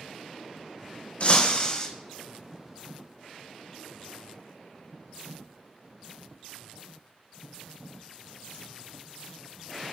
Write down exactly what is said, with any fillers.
(no speech)